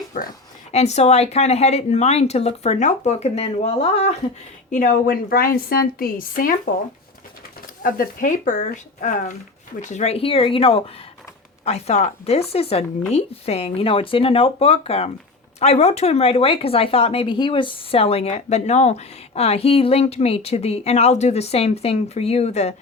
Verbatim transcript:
paper. And so I kind of had it in mind to look for a notebook, and then voila, you know, when Brian sent the sample of the paper, um, which is right here, you know, I thought, this is a neat thing. You know, it's in a notebook. Um, I wrote to him right away because I thought maybe he was selling it, but no, uh, he linked me to the, and I'll do the same thing for you, the